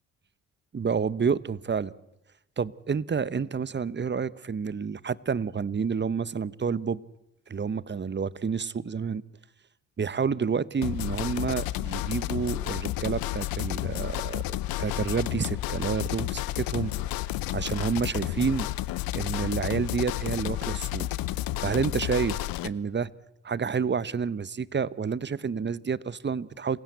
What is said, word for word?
بقى هو بيقطن فعلا. طب انت انت مثلا ايه رأيك في ان ال... حتى المغنيين اللي هم مثلا بتوع البوب، اللي هم كانوا اللي واكلين السوق زمان، بيحاولوا دلوقتي ان هم يجيبوا الرجاله بتاعت ال... بتاعت الراب دي سكه، اللي هو ياخدوهم في سكتهم، عشان هم شايفين ان العيال ديت هي اللي واكله السوق. فهل انت شايف ان ده حاجه حلوه عشان المزيكا، ولا انت شايف ان الناس ديت اصلا بتحاول